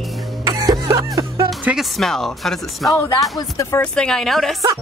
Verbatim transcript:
Take a smell. How does it smell? Oh, that was the first thing I noticed.